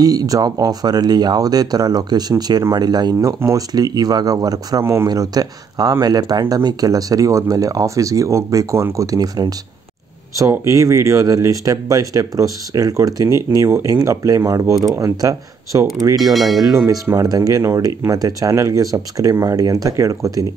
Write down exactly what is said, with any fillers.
ಈ ಜಾಬ್ ಆಫರಲ್ಲಿ ಯಾವುದೇ ಥರ ಲೊಕೇಶನ್ ಶೇರ್ ಮಾಡಿಲ್ಲ. ಇನ್ನು ಮೋಸ್ಟ್ಲಿ ಇವಾಗ ವರ್ಕ್ ಫ್ರಮ್ ಹೋಮ್ ಇರುತ್ತೆ. ಆಮೇಲೆ ಪ್ಯಾಂಡಮಿಕ್ ಎಲ್ಲ ಸರಿ ಹೋದ್ಮೇಲೆ ಆಫೀಸ್ಗೆ ಹೋಗಬೇಕು ಅನ್ಕೋತೀನಿ ಫ್ರೆಂಡ್ಸ್. ಸೊ ಈ ವಿಡಿಯೋದಲ್ಲಿ ಸ್ಟೆಪ್ ಬೈ ಸ್ಟೆಪ್ ಪ್ರೋಸೆಸ್ ಹೇಳ್ಕೊಡ್ತೀನಿ, ನೀವು ಹೆಂಗೆ ಅಪ್ಲೈ ಮಾಡ್ಬೋದು ಅಂತ. ಸೊ ವಿಡಿಯೋನ ಎಲ್ಲೂ ಮಿಸ್ ಮಾಡ್ದಂಗೆ ನೋಡಿ ಮತ್ತು ಚಾನಲ್ಗೆ ಸಬ್ಸ್ಕ್ರೈಬ್ ಮಾಡಿ ಅಂತ ಕೇಳ್ಕೊತೀನಿ.